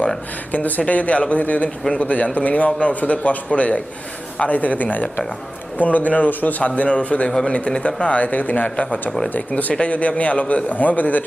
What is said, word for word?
করেন, কিন্তু সেটাই যদি অ্যালোপ্যাথিতে যদি ট্রিটমেন্ট করতে যান তো মিনিমাম আপনার ওষুধের কস্ট পড়ে যায় আড়াই থেকে তিন হাজার টাকা। পনেরো দিনের ওষুধ, সাত দিনের ওষুধ এইভাবে নিতে নিতে আপনার আড়াই থেকে তিন হাজার টাকা খরচা পড়ে যায়। কিন্তু সেটাই যদি আপনি অ্যালোপ্যাথি হোমিওপ্যাথিতে